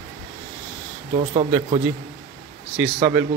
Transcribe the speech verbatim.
दोस्तों अब देखो जी शीशा बिल्कुल